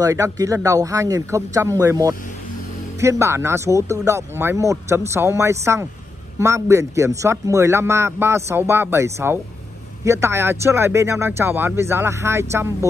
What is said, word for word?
Người đăng ký lần đầu hai nghìn không trăm mười một. Phiên bản á số tự động, máy một chấm sáu máy xăng, mang biển kiểm soát mười lăm A ba sáu ba bảy sáu. Hiện tại trước này bên em đang chào bán với giá là hai trăm bốn mươi